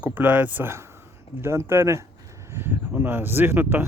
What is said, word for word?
купляється для антени. Вона зігнута,